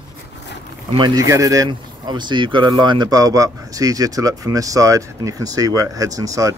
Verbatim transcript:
And when you get it in, obviously you've got to line the bulb up. It's easier to look from this side and you can see where it heads inside